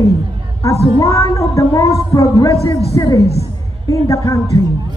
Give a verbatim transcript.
as one of the most progressive cities in the country.